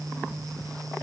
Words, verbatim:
(no speech)